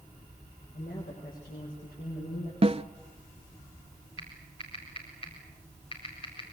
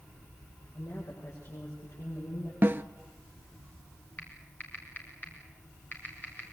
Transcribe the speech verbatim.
And now the question was between the moon